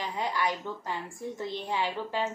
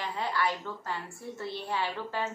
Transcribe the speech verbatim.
है eyebrow pencil. तो ये है आईब्रो पेंसिल।